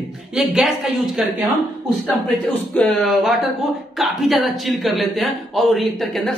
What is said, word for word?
ये गैस का यूज करके हम उस टेम्परेचर उस वाटर को काफी ज्यादा चिल कर लेते हैं और रिएक्टर के अंदर